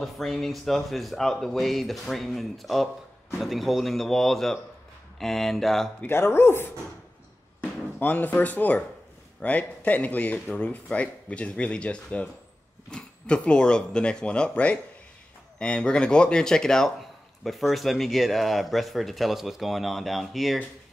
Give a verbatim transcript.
The framing stuff is out the way. The framing is up. Nothing holding the walls up. And uh, we got a roof on the first floor, right? Technically the roof, right? Which is really just the, the floor of the next one up, right? And we're going to go up there and check it out. But first, let me get uh, Breastford to tell us what's going on down here.